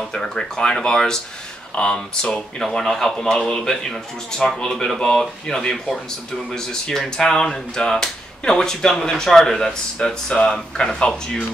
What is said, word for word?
They're a great client of ours. Um, so, you know, why not help them out a little bit, you know, just talk a little bit about, you know, the importance of doing business here in town and, uh, you know, what you've done within Charter that's, that's um, kind of helped you